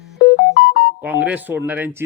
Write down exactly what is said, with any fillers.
Congress सोडणाऱ्यांची